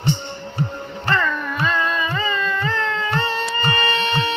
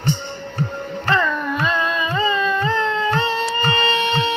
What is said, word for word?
(no speech)